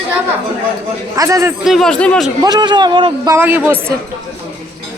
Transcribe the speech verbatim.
আচ্ছা আচ্ছা তুই বস তুই বস বসো বসো আমার বাবা গিয়ে বসছে।